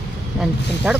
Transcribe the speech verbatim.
Nandito